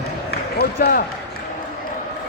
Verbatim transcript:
Hoca.